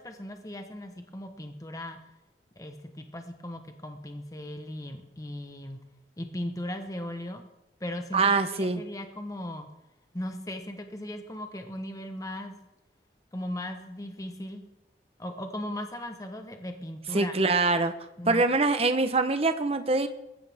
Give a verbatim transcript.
personas sí hacen así como pintura, este tipo así como que con pincel y, y, y pinturas de óleo, pero siento ah, que sí. sería como, no sé, siento que eso ya es como que un nivel más, como más difícil o, o como más avanzado de, de pintura. Sí, claro. ¿No? Por lo menos en mi familia, como te digo,